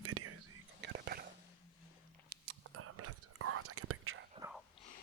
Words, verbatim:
video so you can get a better um, look. Or I'll take a picture and I'll